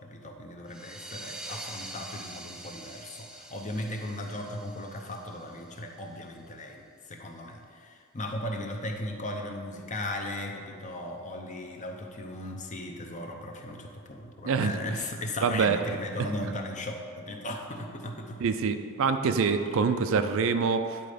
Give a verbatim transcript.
capito? Quindi dovrebbe essere affrontato in un modo un po' diverso. Ovviamente con una Giorgia, con quello che ha fatto, dovrà vincere ovviamente lei, secondo me. Ma proprio a livello tecnico, a livello musicale, capito? Olly, l'autotune, sì, tesoro, però fino a un certo punto. E Sanremo che vedo non un talent show, capito? Sì, sì, anche se comunque Sanremo